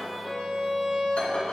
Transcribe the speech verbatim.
(no speech)